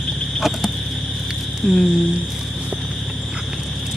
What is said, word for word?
Hmm.